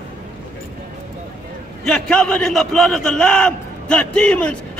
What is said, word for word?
You're covered in the blood of the Lamb. The demons